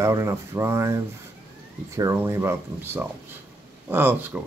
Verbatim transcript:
Out enough drive, who care only about themselves. Well, let's go.